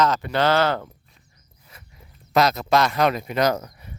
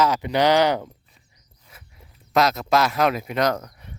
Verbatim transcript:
ป้าพี่น้องป้ากับป้าเฮาเลยพี่น้อง